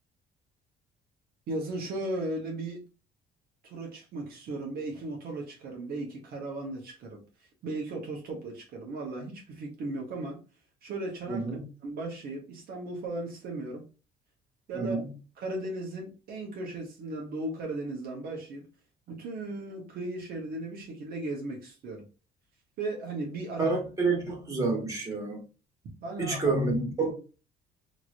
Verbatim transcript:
Yazın şöyle bir tura çıkmak istiyorum. Belki motorla çıkarım, belki karavanla çıkarım, belki otostopla çıkarım. Vallahi hiçbir fikrim yok ama şöyle Hı hı. Çanakkale'den başlayıp İstanbul falan istemiyorum. Hı Ya da hı. Karadeniz'in en köşesinden Doğu Karadeniz'den başlayıp bütün kıyı şeridini bir şekilde gezmek istiyorum. Ve hani bir araba Çanakkale çok güzelmiş ya. hani Hiç görmedim. Çok